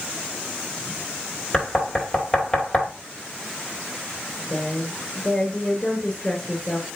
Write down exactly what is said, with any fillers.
There, there, dear, don't distress yourself.